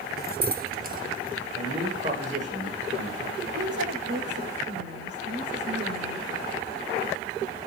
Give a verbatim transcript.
A new proposition.